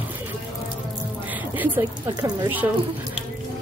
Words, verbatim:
It's like a commercial.